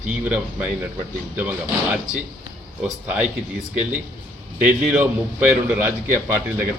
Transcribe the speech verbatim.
తీవ్రమైనటువంటి ఉద్యమంగా మార్చి ఓ స్థాయికి తీసుకెళ్ళి ఢిల్లీలో ముప్పై రెండు రాజకీయ పార్టీల దగ్గర